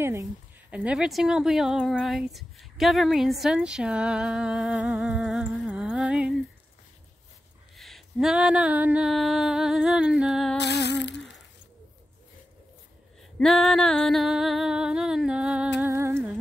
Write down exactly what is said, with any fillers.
And everything will be alright. Cover me in sunshine. Na na na na na. Na na na na na.